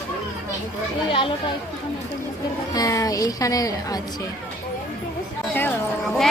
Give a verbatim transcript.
হ্যাঁ এইখানে আছে। হ্যাঁ